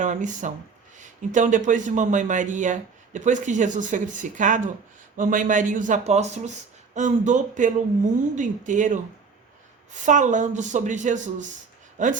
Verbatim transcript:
a missão. Então, depois de Mamãe Maria, depois que Jesus foi crucificado, Mamãe Maria e os apóstolos andou pelo mundo inteiro falando sobre Jesus. Antes